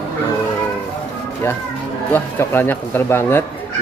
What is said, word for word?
Oh, ya, wah coklatnya kental banget.